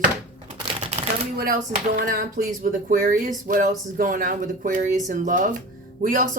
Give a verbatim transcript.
Tell me what else is going on, please, with Aquarius. What else is going on with Aquarius in love? We also